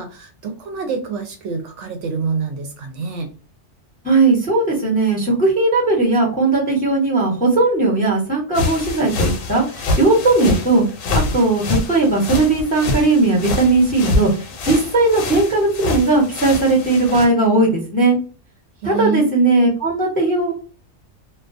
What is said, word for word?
どこまで詳しく書かれてるもんなんですかね。はい、そうですね。食品ラベルや献立表には保存料や酸化防止剤といった用途名と、あと例えばソルビン酸カリウムやビタミン C など実際の添加物名が記載されている場合が多いですね。へただでえ。すね、献立表